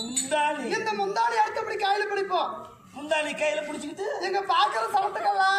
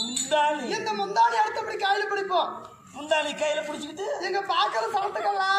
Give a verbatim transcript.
முந்தாணி இந்த முந்தாணி அடுத்தபடி கையில பிடிப்போம். முந்தாணி கையில பிடிச்சிக்கிட்டு எங்க பாக்குற சமத்துக்கெல்லாம்